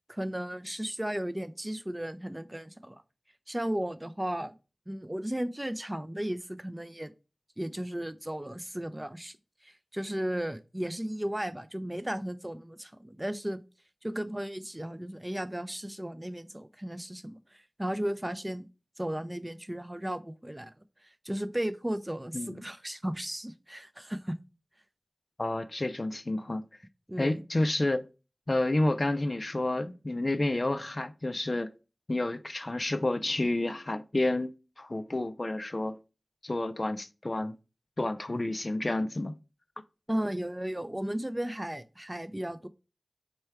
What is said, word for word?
可能是需要有一点基础的人才能跟上吧。像我的话，嗯，我之前最长的一次可能也也就是走了四个多小时，就是也是意外吧，就没打算走那么长的，但是就跟朋友一起，然后就说，哎，要不要试试往那边走，看看是什么？然后就会发现走到那边去，然后绕不回来了，就是被迫走了四个多小时。哦，这种情况，哎，对。就是呃，因为我刚刚听你说你们那边也有海，就是你有尝试过去海边徒步，或者说做短短短途旅行这样子吗？嗯，有有有，我们这边海海比较多。